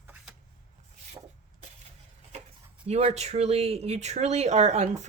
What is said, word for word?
You are truly, you truly are unforgettable.